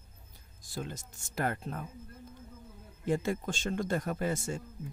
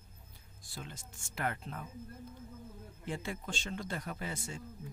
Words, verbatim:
So let's start now. ইয়াতে কোশ্চেনটো দেখা পাই আছে